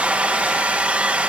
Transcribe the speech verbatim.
(no speech)